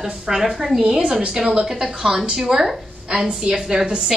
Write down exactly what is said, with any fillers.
The front of her knees, I'm just gonna look at the contour and see if they're the same.